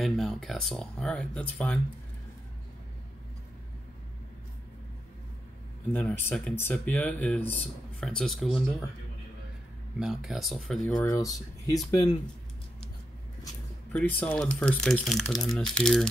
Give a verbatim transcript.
And Mountcastle. Alright, that's fine. And then our second Sepia is Francisco Lindor. Mountcastle for the Orioles. He's been pretty solid first baseman for them this year.